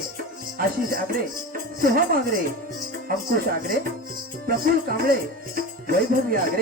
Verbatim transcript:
आशीष आगरे, सोहम आगरे, अंकुश आगरे, प्रफुल्ल कांबळे, वैभवी आगरे।